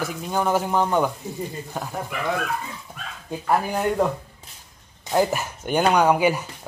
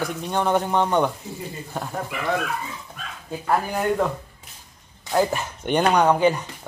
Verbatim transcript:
Kasing mingaw na kasing mama ba? It ani na dito. Ay, so yan lang mga kamkil.